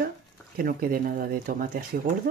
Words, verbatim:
que no quede nada de tomate así gordo.